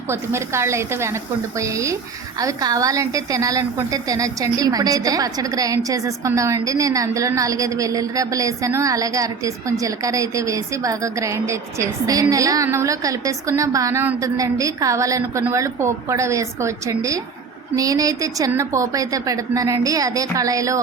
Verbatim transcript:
కొత్తిమీర కాళ్ళు అయితే వెనక్కి ఉండిపోయాయి. అవి కావాలంటే తినాలనుకుంటే తినచ్చండి. ఇప్పుడైతే పచ్చడి గ్రైండ్ చేసేసుకుందామండి. నేను అందులో నాలుగైదు వెల్లుల్లి రెబ్బలు వేసాను, అలాగే అర టీ స్పూన్ జీలకర్ర అయితే వేసి బాగా గ్రైండ్ అయితే చేసి దీన్ని ఇలా అన్నంలో కలిపేసుకున్నా బాగానే ఉంటుందండి. కావాలనుకున్న వాళ్ళు పోపు కూడా వేసుకోవచ్చండి. నేనైతే చిన్న పోపు అయితే పెడుతున్నానండి. అదే కళాయిలో